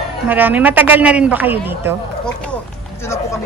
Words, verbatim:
Marami. Matagal na rin ba kayo dito? Opo. Dito na po kami